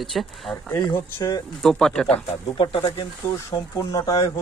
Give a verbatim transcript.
আর এই হচ্ছে দোপাট্টাটা দোপাট্টাটা কিন্তু সম্পূর্ণটাই